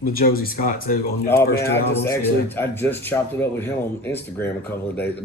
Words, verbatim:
with Josie Scott too on your oh, first man, two I albums. Just actually, yeah. I just chopped it up with him on Instagram a couple of days.